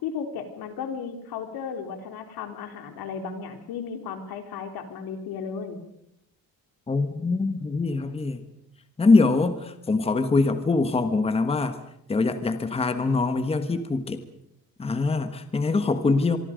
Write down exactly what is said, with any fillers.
ที่ภูเก็ตมันก็มี culture หรือวัฒนธรรมอาหารอะไรบางอย่างที่มีความคล้ายๆกับมาเลเซียเลยโอ้พี่ครับพี่งั้นเดี๋ยวผมขอไปคุยกับผู้ปกครองผมก่อนนะว่าเดี๋ยวอยากอยากจะพาน้องๆไปเที่ยวที่ภูเก็ตอ่ายังไงก็ขอบคุณพี่